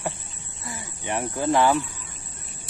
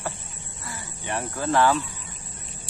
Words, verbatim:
Yang keenam.